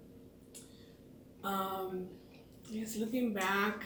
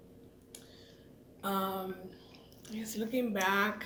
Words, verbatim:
Um, I guess looking back,